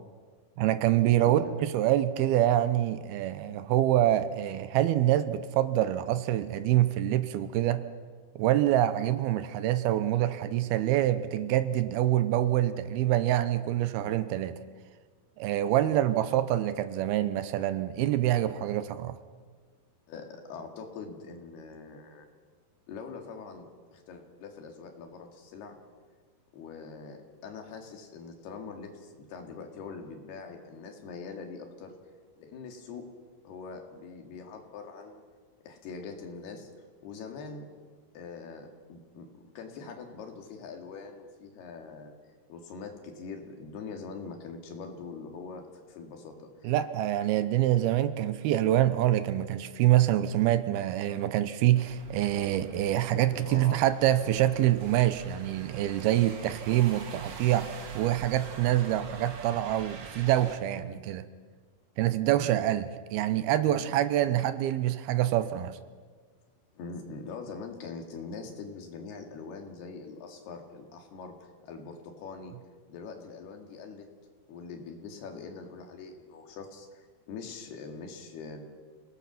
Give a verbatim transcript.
انا كان بيراودني سؤال كده يعني آه هو آه هل الناس بتفضل العصر القديم في اللبس وكده، ولا عاجبهم الحداثة والموضة الحديثة اللي هي بتتجدد اول باول تقريبا يعني كل شهرين ثلاثة؟ آه ولا البساطة اللي كانت زمان؟ مثلا ايه اللي بيعجب حضرتك اكتر؟ أعتقد إن لولا طبعا اختلاف الأذواق لبارت السلع. وأنا حاسس إن طالما اللبس بتاع دلوقتي هو اللي بيتباع، الناس ميالة ليه أكتر، لأن السوق هو بي- بيعبر عن احتياجات الناس. وزمان آه، كان في حاجات برضو فيها ألوان وفيها رسومات كتير. الدنيا زمان ما كانتش برضو اللي هو في في البساطة. لا يعني الدنيا زمان كان في الوان، اه لكن ما كانش في مثلا رسومات، ما, آه، ما كانش في آه، آه، حاجات كتير حتى في شكل القماش، يعني ال- زي التخريم والتقطيع وحاجات نازله وحاجات طالعه وفي دوشه يعني كده. كانت الدوشه اقل، يعني ادوش حاجه ان حد يلبس حاجه صفرا مثلا. مم. اه زمان كانت الناس تلبس جميع الالوان زي الاصفر، الاحمر، البرتقاني. دلوقتي الالوان دي قلت، واللي بيلبسها بقينا نقول عليه انه شخص مش مش